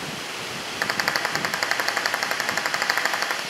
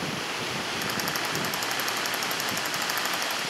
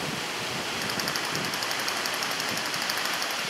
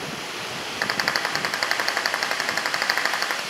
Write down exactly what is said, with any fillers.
(no speech)